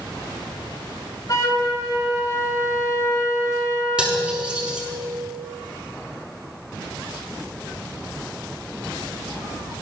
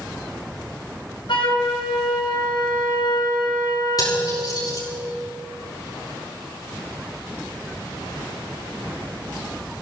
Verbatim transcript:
(no speech)